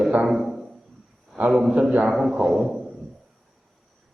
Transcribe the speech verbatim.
ทางอารมณ์สัญญาของเขา